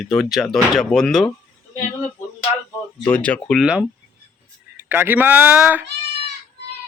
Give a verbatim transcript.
দরজা দরজা বন্ধ, দরজা খুললাম। কাকিমা